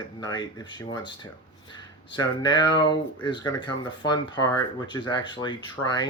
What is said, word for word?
at night if she wants to. So now is going to come the fun part, which is actually trying